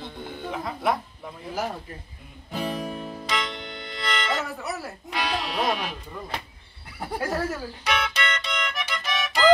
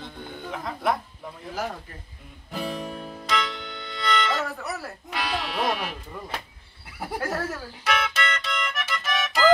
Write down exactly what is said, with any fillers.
La, la, la mayor. La, ok. Ahora, maestro, órale. Róla, róla. Échale, échale.